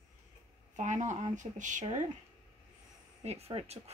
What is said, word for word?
vinyl onto the shirt. Wait for it to